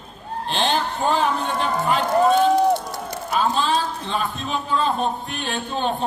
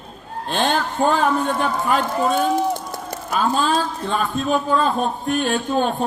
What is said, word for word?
এক হৈ আমি যেতিয়া ফাইট কৰিম আমাক ৰাখিব পৰা শক্তি এইটো